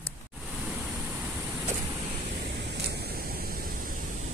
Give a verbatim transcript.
(no speech)